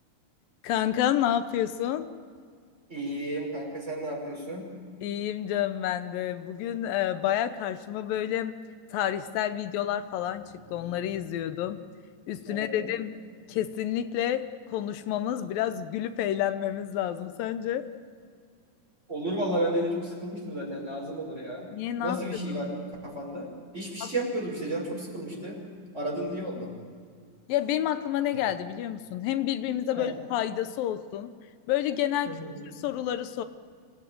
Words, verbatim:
Kanka ne yapıyorsun? İyiyim kanka, sen ne yapıyorsun? İyiyim canım ben de. Bugün e, baya karşıma böyle tarihsel videolar falan çıktı. Onları izliyordum. Üstüne Aha. dedim kesinlikle konuşmamız, biraz gülüp eğlenmemiz lazım. Sence? Olur vallahi, ben de öyle çok sıkılmıştım zaten, lazım olur ya. Niye, ne Nasıl bir şey yapıyordun? var kafanda? Hiçbir şey yapmıyordum işte, canım çok sıkılmıştı. Aradın, niye oldu? Ya benim aklıma ne geldi biliyor musun? Hem birbirimize böyle Ha. faydası olsun. Böyle genel Hı kültür hı. soruları sor.